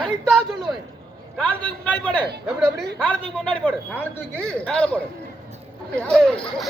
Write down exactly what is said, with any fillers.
கரெக்ட்டா சொல்லுவேன். கால் தூக்கி முன்னாடி போடு. எப்படி எப்படி? கால் தூக்கி முன்னாடி போடு. கால் தூக்கி மேல போடு.